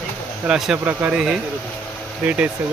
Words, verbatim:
तर अशा प्रकारे हे रेट आहेत सगळे.